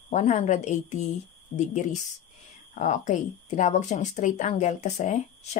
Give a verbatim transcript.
one hundred eighty degrees. Uh, okay, tinawag siyang straight angle kasi siya